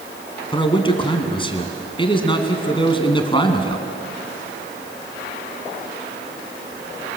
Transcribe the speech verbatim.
But our winter climate, monsieur, it is not fit for those in the prime of health.